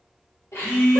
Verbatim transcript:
(no speech)